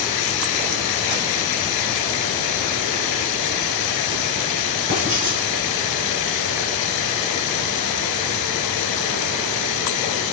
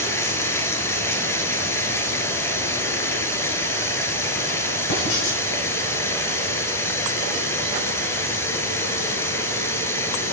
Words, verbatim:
(no speech)